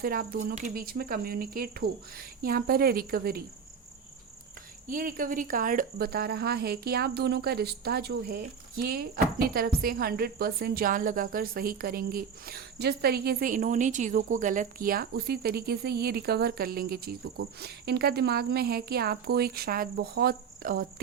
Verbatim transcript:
फिर आप दोनों के बीच में कम्युनिकेट हो। यहाँ पर है रिकवरी। ये रिकवरी कार्ड बता रहा है कि आप दोनों का रिश्ता जो है ये अपनी तरफ से हंड्रेड परसेंट जान लगाकर सही करेंगे। जिस तरीके से इन्होंने चीज़ों को गलत किया उसी तरीके से ये रिकवर कर लेंगे चीज़ों को। इनका दिमाग में है कि आपको एक शायद बहुत